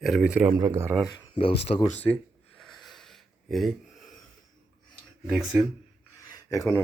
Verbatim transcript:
এর ভিতরে আমরা গাড়ার ব্যবস্থা করছি। এই দেখছেন এখন